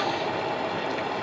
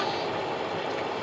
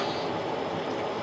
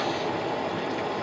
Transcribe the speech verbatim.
(no speech)